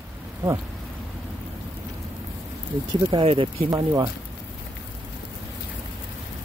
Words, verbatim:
어. 집에 가야 돼. 비 많이 와.